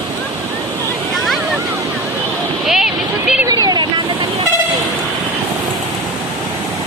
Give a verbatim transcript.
ஏய் நீ சுத்தி வீடியோல நான் அந்த தண்ணி